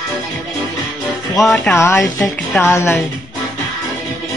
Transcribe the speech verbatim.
What a high-tech talent!